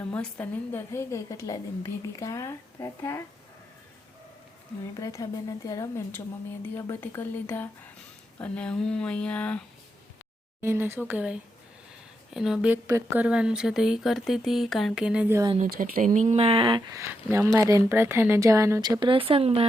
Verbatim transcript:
મસ્ત નિંદર થઈ ગઈ કેટલા દિન ભેગી કા પ્રથા પ્રથાબેન અત્યારે રમે ને છો મમ્મીએ દીવાબત્તી કરી લીધા અને હું અહીંયા એને શું કહેવાય એનો બેગ પેક કરવાનું છે તો એ કરતી હતી કારણ કે એને જવાનું છે ટ્રેનિંગમાં ને અમારે પ્રથાને જવાનું છે પ્રસંગમાં